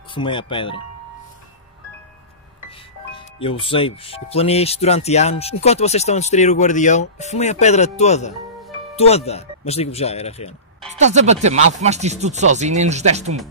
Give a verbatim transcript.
fumei a pedra. Eu usei-vos. Eu planeei isto durante anos. Enquanto vocês estão a distrair o guardião, fumei a pedra toda. Toda. Mas digo-vos já, era real. Estás a bater mal, fumaste isso tudo sozinho e nos deste um